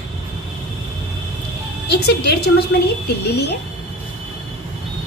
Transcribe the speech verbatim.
एक से डेढ़ चम्मच मैंने ये तिल्ली ली है।